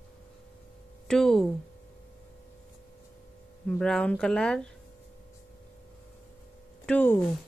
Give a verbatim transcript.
two, brown color, two,